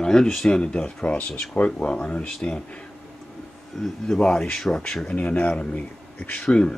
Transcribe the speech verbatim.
I understand the death process quite well. I understand the body structure and the anatomy extremely